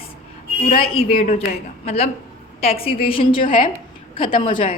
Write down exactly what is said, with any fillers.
पूरा इवेड हो जाएगा, मतलब टैक्स इवेशन जो है ख़त्म हो जाएगा।